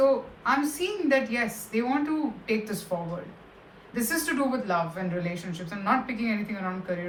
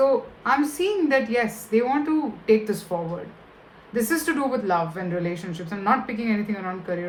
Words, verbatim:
So I'm seeing that yes, they want to take this forward. This is to do with love and relationships. I'm not picking anything around career.